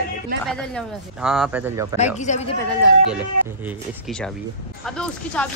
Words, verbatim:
मैं पैदल जाऊंगा। हाँ पैदल जाओ, बाइक की चाबी से पैदल जाओ। ये ले, इसकी चाबी है। अबे उसकी चाबी